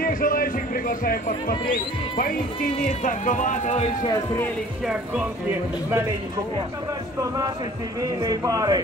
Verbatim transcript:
Всех желающих приглашаем посмотреть поистине захватывающее зрелище гонки на оленей купе. Сказать, что наши семейные пары